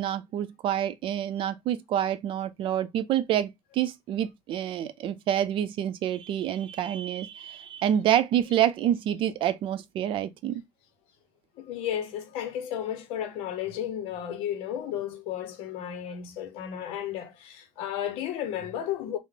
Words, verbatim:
Nagpur's quiet, uh, Nagpur is quiet, not loud. People practice with uh, faith, with sincerity and kindness, and that reflects in city's atmosphere, I think. Yes, yes, thank you so much for acknowledging, uh, you know, those words from my end, Sultana. And uh, uh, do you remember the